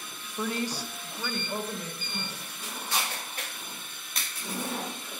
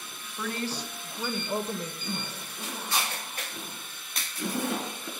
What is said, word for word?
Bernice, Brittany, open it.